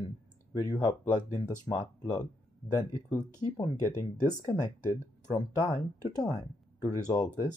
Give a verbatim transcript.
where you have plugged in the smart plug, then it will keep on getting disconnected from time to time. To resolve this,